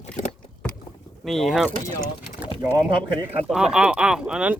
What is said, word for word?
นี่ครับยอมครับคันนี้คันต้นเอาเอาเอาอันนั้น